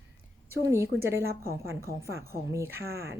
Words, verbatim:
ช่วงนี้คุณจะได้รับของขวัญของฝากของมีค่า